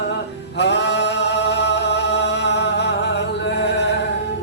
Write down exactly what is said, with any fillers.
Hallelujah.